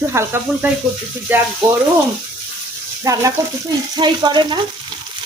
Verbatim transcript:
একটু হালকা ফুলকাই করতেছি, যা গরম রান্না করতে তো ইচ্ছাই করে না।